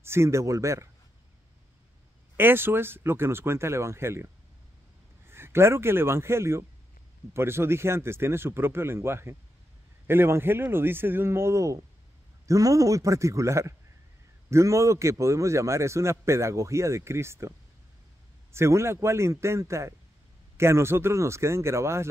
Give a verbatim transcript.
sin devolver. Eso es lo que nos cuenta el Evangelio. Claro que el Evangelio, por eso dije antes, tiene su propio lenguaje. El Evangelio lo dice de un modo, de un modo muy particular, de un modo que podemos llamar, es una pedagogía de Cristo, según la cual intenta que a nosotros nos queden grabadas